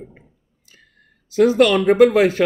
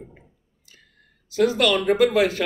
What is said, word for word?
Since the Honorable Vice